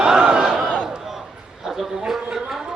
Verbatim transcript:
আচ্ছা,